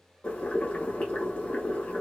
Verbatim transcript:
(no speech)